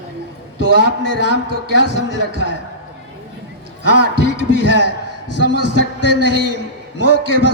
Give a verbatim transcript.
तो आपने राम को क्या समझ रखा है? हाँ ठीक भी है, समझ सकते नहीं मोह के बस